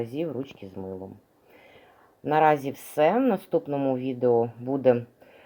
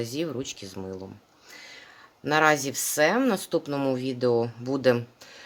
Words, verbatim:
разів ручки з милом. Наразі все. В наступному відео буде